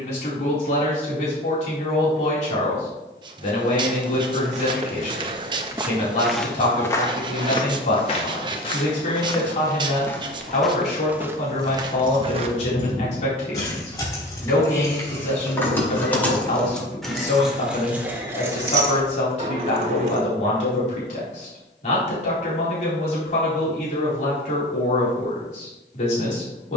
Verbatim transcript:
Mister Gould's letters to his fourteen-year-old boy, Charles, then away in England for his education, came at last to talk of practically nothing but farming. His experience had taught him that, however short the plunder might fall under legitimate expectations, no gained possession of a veritable house would be so incompetent as to suffer itself to be baffled by the want of a pretext. Not that Doctor Monygham was a prodigal either of laughter or of words. Business was